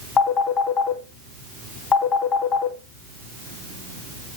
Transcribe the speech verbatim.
(no speech)